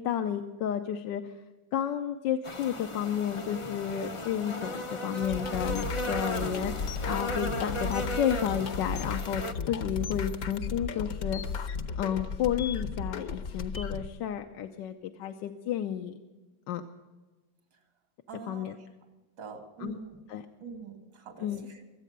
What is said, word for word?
到了一个就是刚接触这方面，就是自行车这方面的一个人，然后会想给他介绍一下，然后自己会重新就是嗯过滤一下以前做的事儿，而且给他一些建议，嗯，这方哦，面的，好的，嗯，嗯对，嗯，好的，其嗯。实